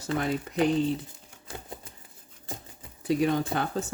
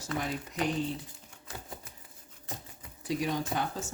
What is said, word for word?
somebody paid to get on top of something.